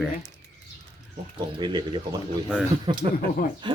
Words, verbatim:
กล่องไปเหล็กจะเขามาคุย